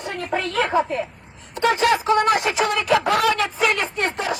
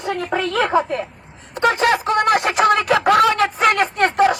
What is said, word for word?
приїхати в той час, коли наші чоловіки боронять цілісність держави.